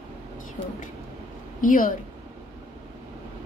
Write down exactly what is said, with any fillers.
here, here.